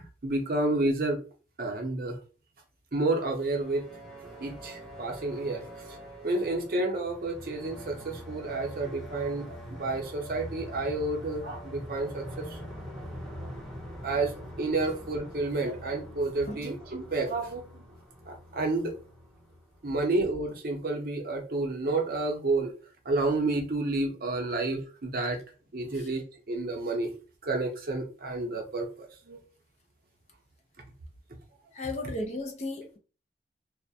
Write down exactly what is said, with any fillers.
become wiser and uh, more aware with each passing year. Means instead of uh, chasing successful as uh, defined by society, I would uh, define success as inner fulfillment and positive impact. And money would simply be a tool, not a goal, allowing me to live a life that is rich in the money, connection, and the purpose. I would reduce the